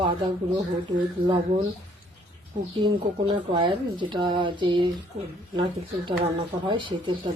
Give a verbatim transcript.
আদা গুঁড়ো, হলুদ, লবণ, কুকিং কোকোনাট অয়েল, যেটা যে নারকেল তেলটা রান্না করা হয় সেই তেলটা